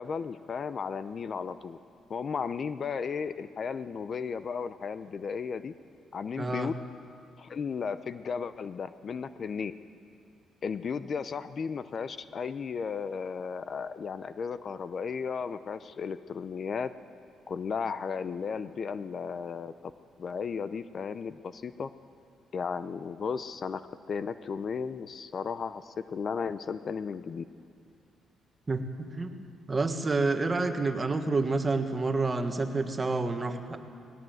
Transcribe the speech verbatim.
جبل فاهم على النيل على طول. وهم عاملين بقى ايه الحياة النوبية بقى والحياة البدائية دي، عاملين بيوت اه. في ال- في الجبل ده منك للنيل. البيوت دي يا صاحبي ما فيهاش اي آه، يعني اجهزة كهربائية، ما فيهاش الكترونيات، كلها حاجة اللي هي البيئة الطبيعية دي فاهمني البسيطة. يعني بص انا خدت هناك يومين الصراحة حسيت ان انا انسان تاني من جديد. خلاص، آه، ايه رأيك نبقى نخرج مثلا في مرة نسافر سوا ونروح